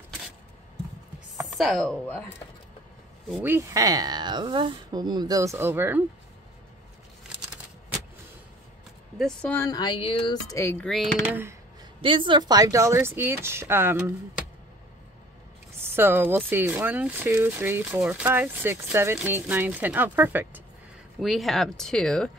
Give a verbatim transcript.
So we have, we'll move those over. This one I used a green, these are five dollars each. Um, so we'll see, one, two, three, four, five, six, seven, eight, nine, ten. Oh, perfect. We have two.